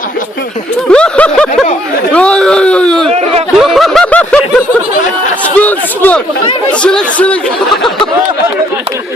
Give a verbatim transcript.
Oj, oj, oj, oj. Spód, spód. Szylek, szylek.